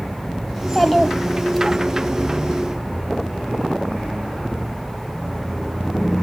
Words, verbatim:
Aduh.